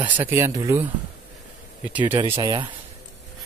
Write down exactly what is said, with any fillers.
Sekian dulu video dari saya.